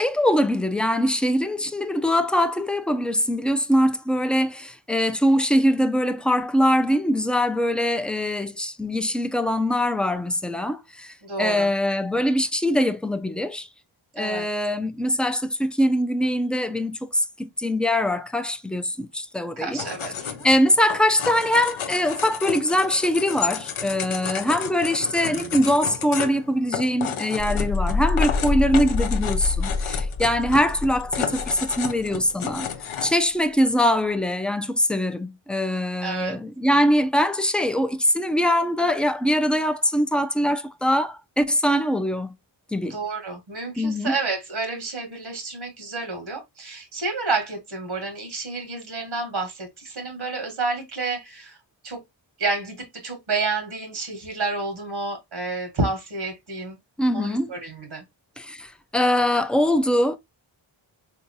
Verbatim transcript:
Şey de olabilir, yani, şehrin içinde bir doğa tatili de yapabilirsin. Biliyorsun artık, böyle, eee, çoğu şehirde, böyle, parklar değil mi, güzel, böyle, eee, ç yeşillik alanlar var mesela. Doğru. Eee, böyle bir şey de yapılabilir. Evet. Eee, mesela, işte, Türkiye'nin güneyinde benim çok sık gittiğim bir yer var. Kaş, biliyorsun, işte, orayı. Kaş, evet. Eee, mesela Kaş'ta, hani, hem, eee, ufak, böyle, güzel bir şehri var, eee, hem, böyle, işte, ne bileyim, doğa sporları yapabileceğin, eee, yerleri var. Hem böyle koylarına gidebiliyorsun. Yani her türlü aktivite fırsatını veriyor sana. Çeşme keza öyle, yani, çok severim. Eee, Evet. yani, bence şey, o ikisini bir anda ya bir arada yaptığın tatiller çok daha efsane oluyor gibi. Doğru. Hı Mümkünse hı. evet, öyle bir şey birleştirmek güzel oluyor. Şeyi merak ettim bu arada, hani, ilk şehir gezilerinden bahsettik. Senin böyle özellikle çok, yani, gidip de çok beğendiğin şehirler oldu mu, eee, tavsiye ettiğin? Hı Onu bir hı. sorayım bir de. Eee, oldu.